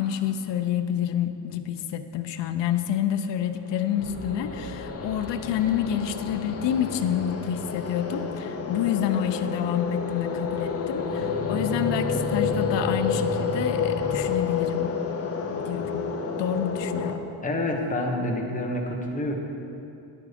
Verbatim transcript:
bir şeyi söyleyebilirim gibi hissettim şu an. Yani senin de söylediklerinin üstüne orada kendimi geliştirebildiğim için mutlu hissediyordum. Bu yüzden o işe devam ettim ve kabul ettim. O yüzden belki stajda da aynı şekilde düşünebilirim diyorum. Doğru mu düşünüyorum? Evet, ben dediklerine katılıyorum.